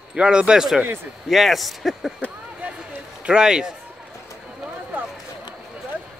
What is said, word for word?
You are the best, sir. Easy. Yes. Try it. Yes.